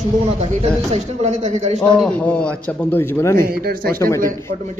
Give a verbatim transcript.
সম্ভাবনা থাকে। এটা যদি সাইস্টেন বলা নেই তাকে গাড়ি স্টার্ট হইবে। ও আচ্ছা বন্ধ হয়ে যাবে না? হ্যাঁ, এটার সাইস্টেন অটোমেটিক